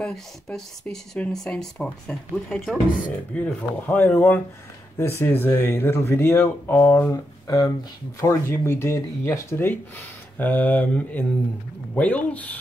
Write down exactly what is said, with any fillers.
Both both species are in the same spot, the wood hedgehogs. Yeah, beautiful. Hi everyone. This is a little video on um, foraging we did yesterday um, in Wales.